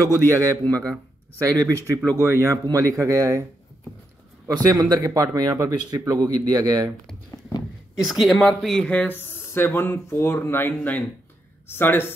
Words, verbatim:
लोगो दिया गया है पूमा का, साइड में भी स्ट्रिप लोगो है, यहाँ पूमा लिखा गया है और सेम अंदर के पार्ट में यहाँ पर भी स्ट्रिप लोगो की दिया गया है। इसकी एमआरपी है सेवन फोर नाइन नाइन, साढ़े